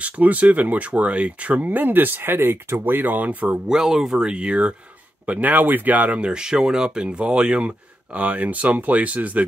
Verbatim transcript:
exclusive and which were a tremendous headache to wait on for well over a year. But now we've got them. They're showing up in volume uh, in some places. They've